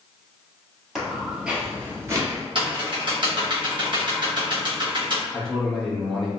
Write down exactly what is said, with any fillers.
I told him in the morning.